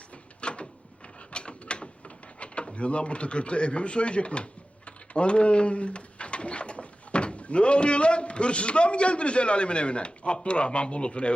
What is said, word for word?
Ne lan bu tıkırtı? Evimi soyacaklar. Ana! Ne oluyor lan? Hırsızlığa mı geldiniz el alemin evine? Abdurrahman Bulut'un evi